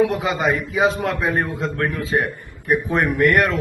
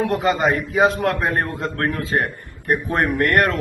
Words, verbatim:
વખત આ ઇતિહાસમાં પહેલી વખત બન્યું છે કે કોઈ મેયર